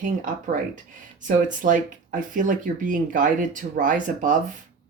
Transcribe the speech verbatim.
King upright. So it's like, I feel like you're being guided to rise above